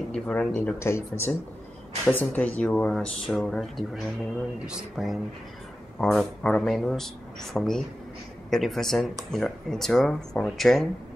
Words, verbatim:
different inductive function. But in case you uh, show that different menu, this pen or or menus for me, your function either enter for a chain